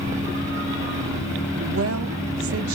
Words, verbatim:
Well, said